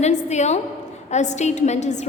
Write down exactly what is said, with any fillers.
Hence their uh, statement is